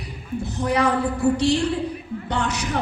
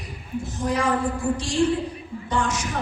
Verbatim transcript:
ভয়াল কুটিল বাসা